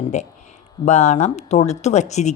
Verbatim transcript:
ബാണം തൊടുത്ത് വച്ചിരിക്കും.